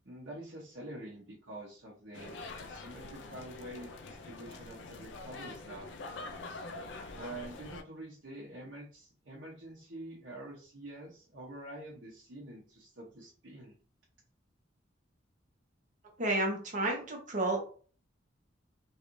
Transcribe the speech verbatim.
Mm, That is accelerating because of the symmetrical weight distribution of the recoveries now. And you have to reach the emer- emergency R C S override on the ceiling to stop the spin. Okay, I'm trying to crawl